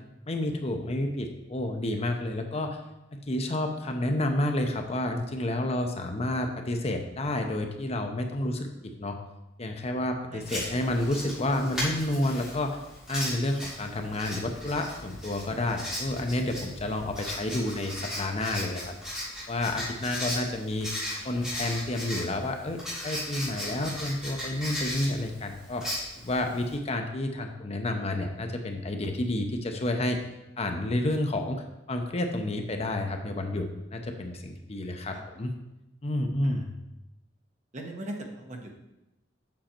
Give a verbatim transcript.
ไม่มีถูกไม่มีผิดโอ้ดีมากเลยแล้วก็เมื่อกี้ชอบคำแนะนำมากเลยครับว่าจริงๆแล้วเราสามารถปฏิเสธได้โดยที่เราไม่ต้องรู้สึกผิดเนาะเพียงแค่ว่าปฏิเสธให้มันรู้สึกว่ามันนุ่มนวลแล้วก็อ้างในเรื่องของการทำงานหรือว่าธุระส่วนตัวก็ได้เอออันนี้เดี๋ยวผมจะลองเอาไปใช้ดูในสัปดาห์หน้าเลยนะครับว่าอาทิตย์หน้าก็น่าจะมีคนแพลนเตรียมอยู่แล้วว่าเอ้ยใกล้ปีใหม่แล้วเตรียมตัวไปนู่นไปนี่อะไรกันก็ว่าวิธีการที่ทางคุณแนะนำมาเนี่ยน่าจะเป็นไอเดียที่ดีที่จะช่วยให้ผ่านในเรื่องของความเครียดตรงนี้ไปได้ครับในวันหยุดน่าจะเป็นสิ่งที่ดีเลยครับผมอืมๆและในเมื่อถ้าเกิดว่าวันหยุด